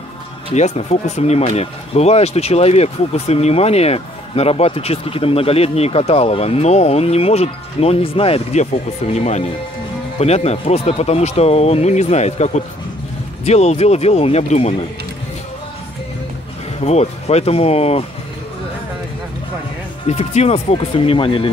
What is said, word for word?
Ясно? Фокусом внимания. Бывает, что человек фокусом внимания нарабатывает через какие-то многолетние каталога, но он не может, но он не знает, где фокусы внимания. Понятно? Просто потому, что он, ну, не знает, как вот делал, делал, делал необдуманно. Вот, поэтому эффективно с фокусом внимания или нет?